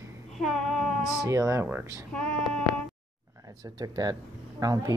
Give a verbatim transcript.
Let's see how that works. Alright, so I took that round piece